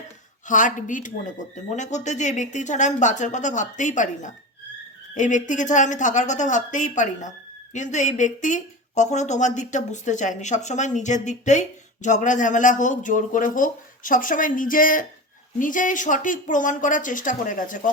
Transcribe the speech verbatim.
Heartbeat মনে করতে মনে করতে যে এই ব্যক্তি ছাড়া আমি বাঁচার কথা ভাবতেই পারি না, এই ব্যক্তিকে ছাড়া আমি থাকার কথা ভাবতেই পারি না। কিন্তু এই ব্যক্তি কখনো তোমার দিকটা বুঝতে চায়নি, সবসময় নিজের দিকটাই, ঝগড়া ঝামেলা হোক জোর করে হোক, সবসময় নিজে নিজেই সঠিক প্রমাণ করার চেষ্টা করে গেছে।